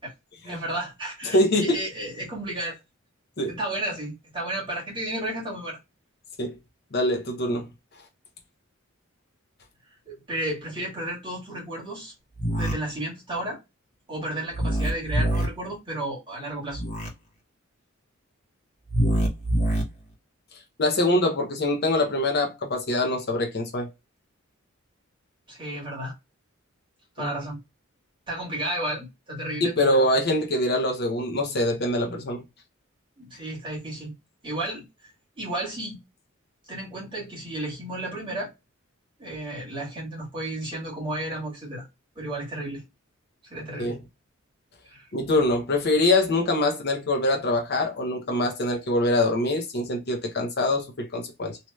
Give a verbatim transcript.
Es verdad. Sí. Es, es complicado. Sí. Está buena, sí. Está buena. Para la gente que tiene pareja está muy buena. Sí. Dale, tu turno. ¿Prefieres perder todos tus recuerdos desde el nacimiento hasta ahora? ¿O perder la capacidad de crear nuevos recuerdos, pero a largo plazo? La segunda, porque si no tengo la primera capacidad no sabré quién soy. Sí, es verdad. Toda la razón. Está complicada igual, está terrible. Sí, pero hay gente que dirá lo segundo, no sé, depende de la persona. Sí, está difícil. Igual, igual si ten en cuenta que si elegimos la primera, eh, la gente nos puede ir diciendo cómo éramos, etcétera. Pero igual es terrible. Sería terrible. Sí. Mi turno. ¿Preferirías nunca más tener que volver a trabajar o nunca más tener que volver a dormir sin sentirte cansado o sufrir consecuencias?